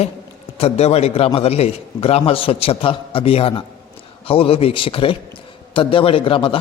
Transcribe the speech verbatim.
ತದ್ದೇವಾಡಿ ಗ್ರಾಮದಲ್ಲಿ ಗ್ರಾಮ ಸ್ವಚ್ಛತಾ ಅಭಿಯಾನ. ಹೌದು ವೀಕ್ಷಕರೇ, ತದ್ದೇವಾಡಿ ಗ್ರಾಮದ